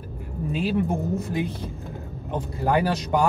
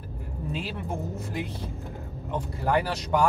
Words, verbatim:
nebenberuflich auf kleiner Sparte